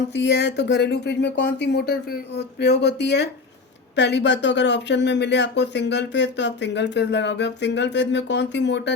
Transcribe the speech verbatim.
होती है, तो घरेलू फ्रिज में कौन सी मोटर प्रयोग होती है? पहली बात तो अगर ऑप्शन में मिले आपको सिंगल फेज तो आप सिंगल फेज लगाओगे। अब सिंगल फेज में कौन सी मोटर